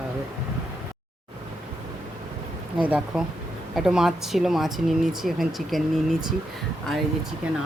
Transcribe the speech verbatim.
এই দেখো একটা মাছ ছিল, মাছ নিয়ে নিয়েছি, এখানে চিকেন নিয়ে নিয়েছি, আর এই যে চিকেন